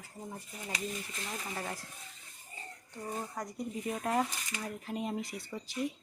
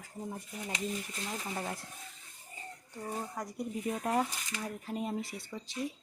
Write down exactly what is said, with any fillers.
মাঝখানে মাঝখানে লাগিয়ে নিয়েছি তোমার গাঁদা গাছ। তো আজকের ভিডিওটা আমার এখানেই আমি শেষ করছি।